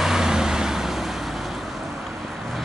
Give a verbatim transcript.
(no speech)